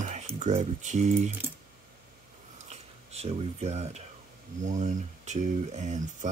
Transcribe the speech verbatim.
You grab your key. So we've got one, two, and five.